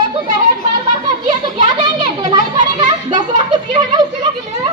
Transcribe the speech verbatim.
तो दहेज बार बार का दिए तो क्या देंगे? देना ही पड़ेगा। दस लाख तो दिए है ना, उसके लिए